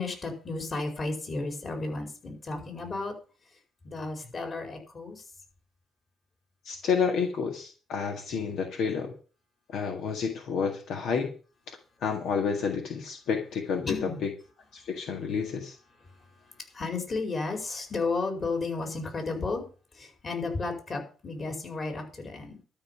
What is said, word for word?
Finished that new sci-fi series everyone's been talking about, The Stellar Echoes. Stellar Echoes. I've seen the trailer. Uh, was it worth the hype? I'm always a little skeptical with the big science fiction releases. Honestly, yes, the world building was incredible, and the plot kept me guessing right up to the end.